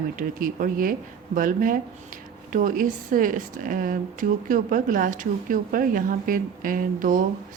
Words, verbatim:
Metre की, और ये बल्ब है। तो इस ट्यूब के ऊपर, ग्लास ट्यूब के ऊपर यहाँ पे दो